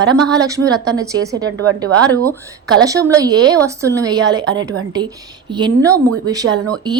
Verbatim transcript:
వరమహాలక్ష్మి వ్రతాన్ని చేసేటటువంటి వారు కలశంలో ఏ వస్తువులను వేయాలి అనేటువంటి ఎన్నో విషయాలను ఈ